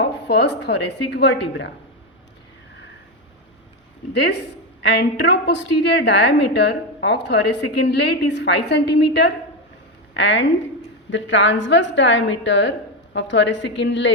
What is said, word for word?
of first thoracic vertebra. This anteroposterior diameter of thoracic inlet is five centimeters and the transverse diameter of thoracic inlet